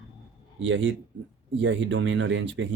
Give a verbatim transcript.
यही यही domain range पे ही